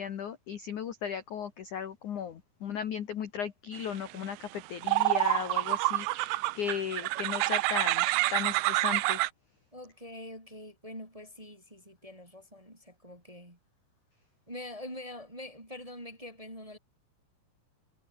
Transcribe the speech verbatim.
viendo, y sí me gustaría como que sea algo como un ambiente muy tranquilo, ¿no? Como una cafetería o algo así, que, que no sea tan, tan estresante. Ok, ok, bueno, pues sí, sí, sí, tienes razón, o sea, como que... Me, me, me- perdón, me quedé pensando